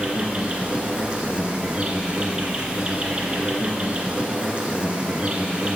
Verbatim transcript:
(no speech)